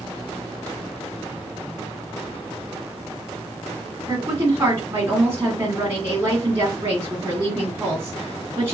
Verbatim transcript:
Her quickened heart might almost have been running a life-and-death race with her leaping pulse, but she